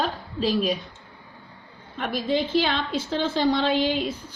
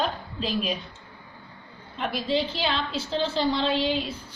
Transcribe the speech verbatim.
देंगे। अभी देखिए आप इस तरह से हमारा ये इस